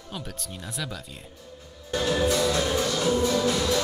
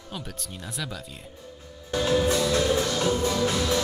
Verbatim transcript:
obecni na zabawie.